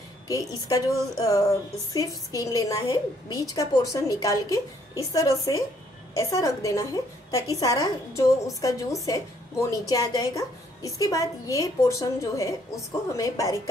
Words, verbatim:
कि इसका जो आ, सिर्फ स्किन लेना है, बीच का पोर्शन निकाल के इस तरह से ऐसा रख देना है ताकि सारा जो उसका जूस है वो नीचे आ जाएगा। इसके बाद ये पोर्शन जो है उसको हमें बारीक